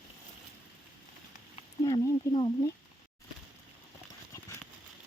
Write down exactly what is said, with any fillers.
งามแห้งพี่น้องนี่